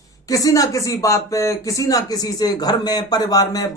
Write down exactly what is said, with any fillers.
किसी ना किसी बात पे, किसी ना किसी से घर में, परिवार में